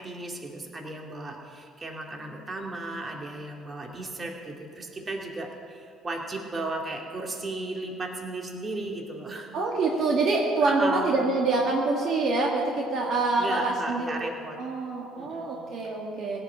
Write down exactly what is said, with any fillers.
gitu, ada yang bawa kayak makanan utama, ada yang bawa dessert gitu. Terus kita juga wajib bawa kayak kursi lipat sendiri-sendiri gitu loh. Oh gitu, jadi tuan rumah tidak Heeh. menyediakan kursi ya, berarti kita, eee, Enggak Kakak enggak enggak sendiri repot. oh oh, Mhm. oke oke.